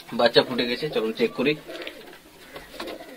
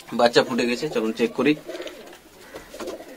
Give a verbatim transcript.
বাচ্চা ফুটে গেছে, চলুন চেক করি।